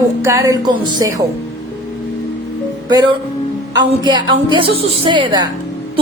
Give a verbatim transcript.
buscar el consejo. Pero aunque, aunque eso suceda,